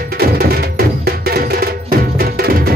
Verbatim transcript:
(no speech)